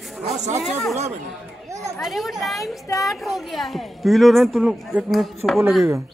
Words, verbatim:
हाँ साथ साथ बोला मैंने। अरे वो टाइम स्टार्ट हो गया है। पी लो ना तुम लोग, एक मिनट सबको लगेगा।